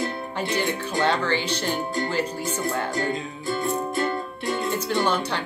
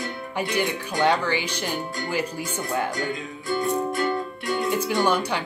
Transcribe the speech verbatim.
I did a collaboration with Lisa Webb. It's been a long time